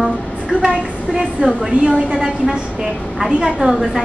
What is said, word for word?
つくばエクスプレスをご利用いただきましてありがとうございます。